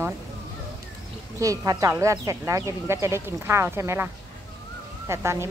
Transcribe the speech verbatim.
ที่พอเจาะเลือดเสร็จแล้วเจบินก็จะได้กินข้าวใช่ไหมล่ะแต่ตอนนี้